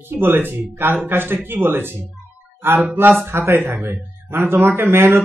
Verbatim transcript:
কি বলেছি, কাজটা কি বলেছি, আর প্লাস খাতায় থাকবে, মানে তোমাকে ম্যান